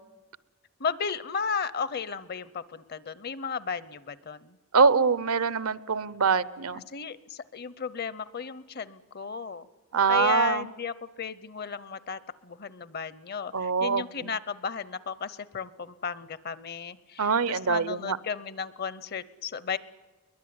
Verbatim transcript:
Mabil ma okey lang ba yung papunta dun? May mga banyo ba dun? Oo, meron naman pong banyo. Kasi sa yung problema ko yung tiyan ko. Kaya Ah. hindi ako puwedeng walang matatakbuhan na banyo. Yun yung Oh. kinakabahan ako kasi from Pampanga kami, Ay, ta's ang layo nga. manonood kami ng concert sa bay